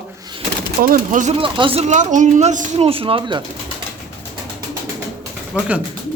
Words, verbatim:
Alın hazır, hazırlar oyunlar sizin olsun abiler. Bakın.